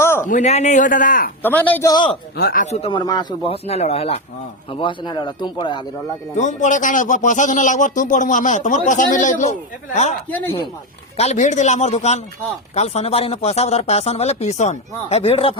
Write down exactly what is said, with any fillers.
मुझे नहीं हो दादा तुम्हें नहीं जो आसू तुम्हारे माँ आसू बहस ना लड़ा है बहस ना लड़ा तुम पढ़े आगे रला के तुम पढ़े का पैसा जो लागो तुम पढ़ू हमें तुम्हारे पैसा मिल जाए कल भीड़ दिला मोर दुकान कल शनिवार इन पैसा उधर पैसन वाले पीसन भीड़